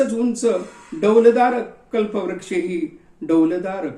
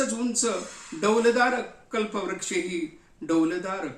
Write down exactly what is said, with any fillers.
उंच डौलदार कल्पवृक्ष ही डौलदार